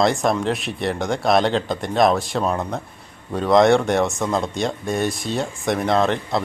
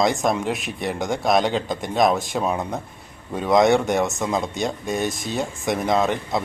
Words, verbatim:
ആയി സംരക്ഷിക്കേണ്ടത് കാലഘട്ടത്തിൻ്റെ ആവശ്യമാണെന്ന് ഗുരുവായൂർ ദേവസ്വം നടത്തിയ ദേശീയ സെമിനാറിൽ